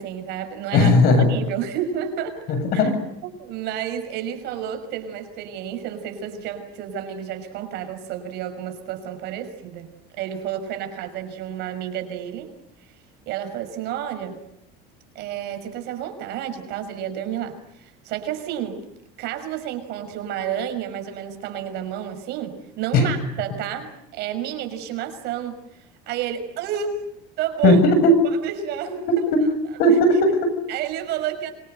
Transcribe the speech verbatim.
assim, sabe? Não é nada horrível. Mas ele falou que teve uma experiência, não sei se, você já, se os amigos já te contaram sobre alguma situação parecida. Ele falou que foi na casa de uma amiga dele, e ela falou assim, olha, é, você tá-se à vontade e tal, ele ia dormir lá. Só que assim, caso você encontre uma aranha, mais ou menos do tamanho da mão, assim, não mata, tá? É minha, de estimação. Aí ele, ah, tá bom, pode deixar. Aí ele falou que